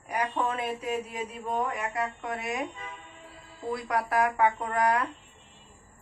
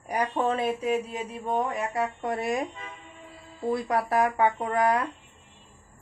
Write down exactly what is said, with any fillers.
এখন এতে দিয়ে দিব এক এক করে পুঁই পাতার পাকোড়া।